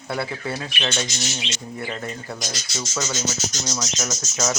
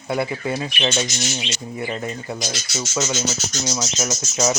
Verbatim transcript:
हालांकि parents red आई नहीं है, लेकिन ये रेड आई निकल रहा है। इसके ऊपर वाली मटकी में माशाल्लाह से चार